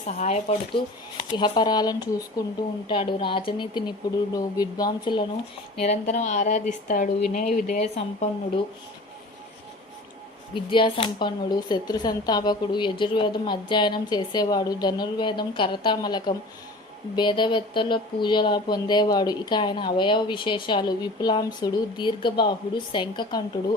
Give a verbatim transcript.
సహాయపడుతూ ఇహపరాలను చూసుకుంటూ ఉంటాడు. రాజనీతి నిపుణుడు, విద్వాంసులను నిరంతరం ఆరాధిస్తాడు. వినయ విధేయ సంపన్నుడు, విద్యా సంపన్నుడు, శత్రు సంతాపకుడు, యజుర్వేదం అధ్యయనం చేసేవాడు, ధనుర్వేదం కరతామలకం భేదవేత్తల పూజల పొందేవాడు. ఇక ఆయన అవయవ విశేషాలు: విపులాంశుడు, దీర్ఘబాహుడు, శంఖకంఠుడు,